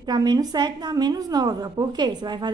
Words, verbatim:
para menos sete dá menos nove, ó. Por quê? Você vai fazer